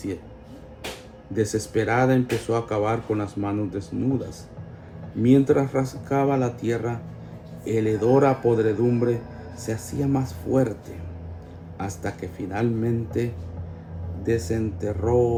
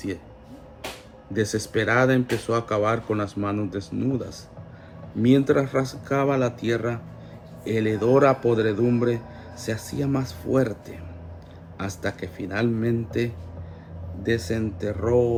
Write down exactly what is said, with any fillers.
Desesperada empezó a acabar con las manos desnudas. Mientras rascaba la tierra, el hedor a podredumbre se hacía más fuerte, hasta que finalmente desenterró